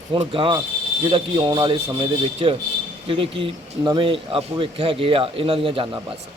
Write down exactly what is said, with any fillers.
ਹੁਣ ਗਾਂ ਜਿਹੜਾ ਕਿ ਆਉਣ ਵਾਲੇ ਸਮੇਂ ਦੇ ਵਿੱਚ ਜਿਹੜੇ ਕਿ ਨਵੇਂ ਭਵਿੱਖ ਹੈਗੇ ਆ ਇਹਨਾਂ ਦੀਆਂ ਜਾਨਾਂ ਬਚ ਸਕਣ।